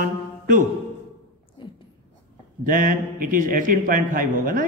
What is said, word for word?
To, then it is eighteen point five होगा ना।